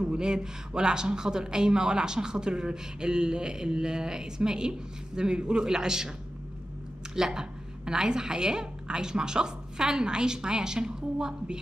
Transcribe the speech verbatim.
الولاد ولا عشان خاطر قايمه ولا عشان خاطر ال ال اسمها ايه زي ما بيقولوا العشره. لا، انا عايزه حياه عايش مع شخص فعلا عايش معايا عشان هو بيحبني